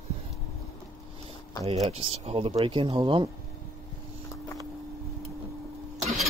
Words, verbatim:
Oh yeah, just hold the brake in, hold on.